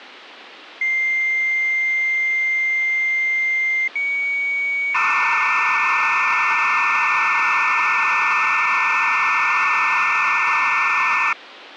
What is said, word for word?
(no speech)